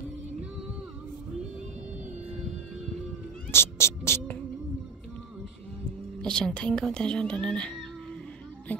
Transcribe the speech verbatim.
Để chẳng thanh câu ta cho đó nè, nó